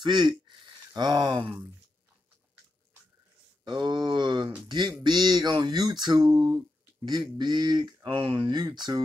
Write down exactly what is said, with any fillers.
tweet. Um, uh, get big on YouTube. Get big on YouTube.